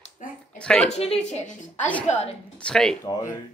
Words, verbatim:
Hvad? tre. Chili challenge. Aldrig gør det. tre.